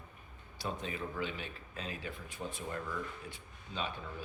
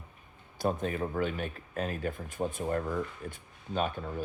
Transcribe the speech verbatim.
don't think it'll really make any difference whatsoever. It's not going to really